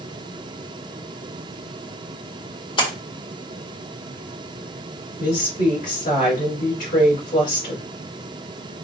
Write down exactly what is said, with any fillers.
Miss Weeks sighed in betrayed fluster.